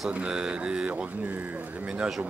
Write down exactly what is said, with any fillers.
Les revenus, les ménages ont